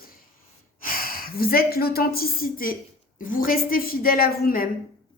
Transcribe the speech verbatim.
Vous êtes l'authenticité. Vous restez fidèle à vous-même.